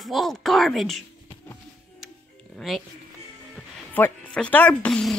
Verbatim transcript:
full garbage. Alright. For, for start.